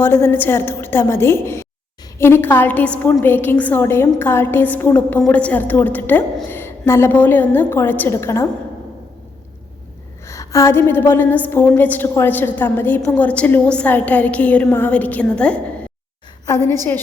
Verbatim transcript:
അതുപോലെ തന്നെ ചേർത്ത് കൊടുത്താൽ മതി. ഇനി കാൽ ടീസ്പൂൺ ബേക്കിംഗ് സോഡയും കാൽ ടീസ്പൂൺ ഉപ്പും കൂടെ ചേർത്ത് കൊടുത്തിട്ട് നല്ലപോലെ ഒന്ന് കുഴച്ചെടുക്കണം. ആദ്യം ഇതുപോലെ ഒന്ന് സ്പൂൺ വെച്ചിട്ട് കുഴച്ചെടുത്താൽ മതി. ഇപ്പം കുറച്ച് ലൂസായിട്ടായിരിക്കും ഈ ഒരു മാവ് ഇരിക്കുന്നത്. അതിനുശേഷം